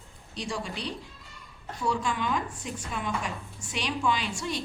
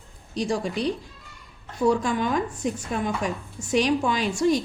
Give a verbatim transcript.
ఇదొకటి four comma one six comma five same points